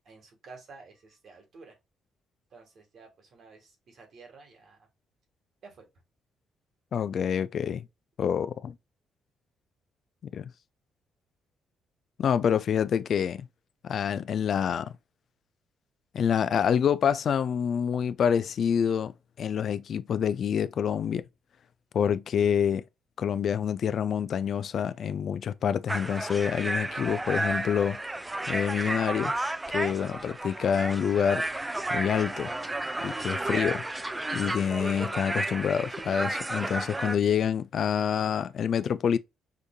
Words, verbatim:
en su casa es este altura. Entonces ya pues una vez pisa tierra ya, ya fue. Ok, ok. Oh, Dios. No, pero fíjate que ah, en la, en la, a- algo pasa muy parecido en los equipos de aquí de Colombia, porque Colombia es una tierra montañosa en muchas partes, entonces hay unos equipos, por ejemplo, eh, Millonarios, que bueno, practica en un lugar muy alto y que es frío y tienen, están acostumbrados a eso. Entonces cuando llegan a el Metropolitano,